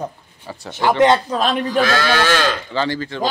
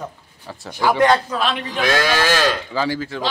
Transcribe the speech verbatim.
আচ্ছা, এটা রানী বিটের রানী বিটের